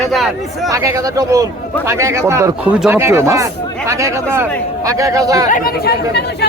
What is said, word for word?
পদ্মার খুবই জনপ্রিয় মাছ।